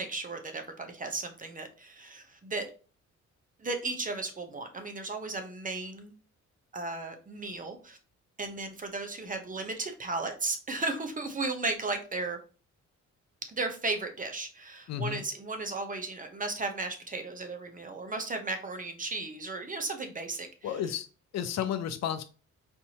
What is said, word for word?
make sure that everybody has something that that that each of us will want. I mean, there's always a main uh, meal, and then for those who have limited palates, we'll make like their their favorite dish. Mm-hmm. One is one is always, you know, must have mashed potatoes at every meal, or must have macaroni and cheese, or you know, something basic. Well, is is someone responsible